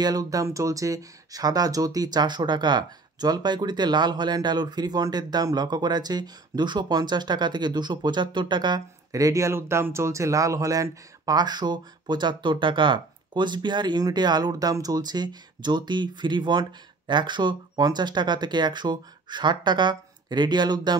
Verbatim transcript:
আলুর দাম চলছে সাদা জ্যোতি চারশো টাকা। জলপাইগুড়িতে লাল হল্যান্ড আলুর ফ্রি ফন্টের দাম লক্ষ্য করা যাচ্ছে দুশো পঞ্চাশ টাকা থেকে দুশো পঁচাত্তর টাকা। রেডি আলুর দাম চলছে লাল হল্যান্ড পাঁচশো পঁচাত্তর টাকা। কোচবিহার ইউনিটে আলুর দাম চলছে জ্যোতি ফ্রি ফন্ট একশো পঞ্চাশ টাকা থেকে একশো ষাট টাকা। রেডি আলুর দাম